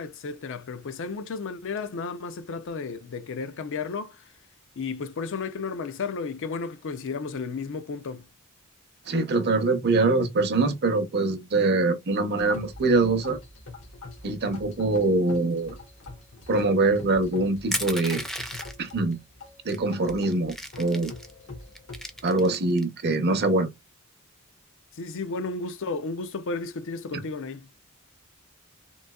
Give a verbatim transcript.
etcétera. Pero pues hay muchas maneras, nada más se trata de, de querer cambiarlo y pues por eso no hay que normalizarlo y qué bueno que coincidamos en el mismo punto. Sí, tratar de apoyar a las personas, pero pues de una manera más cuidadosa y tampoco promover algún tipo de, de conformismo o algo así que no sea bueno. Sí, sí, bueno, un gusto, un gusto poder discutir esto contigo, Nain.